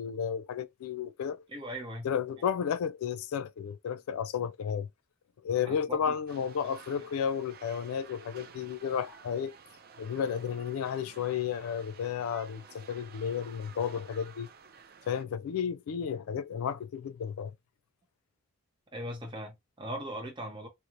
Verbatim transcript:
الحاجات دي وكده. ايوه ايوه تروح في الاخر تسترخي ترخي اعصابك هناك. غير طبعا موضوع افريقيا والحيوانات والحاجات دي دي راح ايه بيبقى الادرينالين عالي شويه بتاع السفاري اللي هي المنطاد والحاجات دي فاهم. ففي في حاجات انواع كتير جدا طبعا. ايوه يا اسطى فعلا انا برضه قريت عن الموضوع